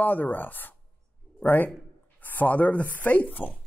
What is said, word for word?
Father of, right? Father of the faithful.